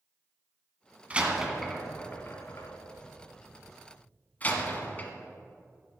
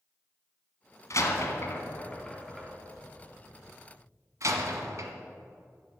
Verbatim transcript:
(no speech)